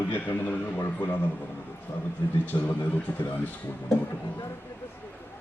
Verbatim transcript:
കേൾക്കണമെന്നുണ്ടെങ്കിൽ കുഴപ്പമില്ലാന്നാണ് പറഞ്ഞത്. സാവിത്രി ടീച്ചറുടെ നേതൃത്വത്തിലാണ് ഈ സ്കൂൾ മുന്നോട്ട് പോകുന്നത്.